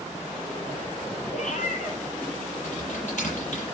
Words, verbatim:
(no speech)